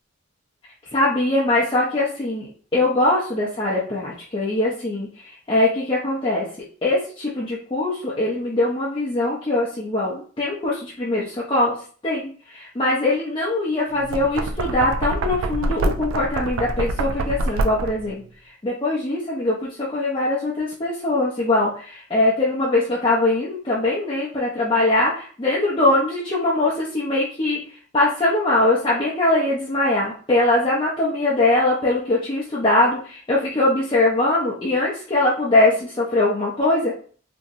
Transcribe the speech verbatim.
Sabia, mas só que assim, eu gosto dessa área prática e assim, é, o que que acontece? Esse tipo de curso, ele me deu uma visão que eu assim, igual, tem um curso de primeiros socorros? Tem, mas ele não ia fazer eu estudar tão profundo o comportamento da pessoa, porque assim, igual, por exemplo, depois disso, amiga, eu pude socorrer várias outras pessoas, igual, é, teve uma vez que eu tava indo também, né, para trabalhar, dentro do ônibus e tinha uma moça assim, meio que passando mal. Eu sabia que ela ia desmaiar. Pelas anatomia dela, pelo que eu tinha estudado, eu fiquei observando e antes que ela pudesse sofrer alguma coisa,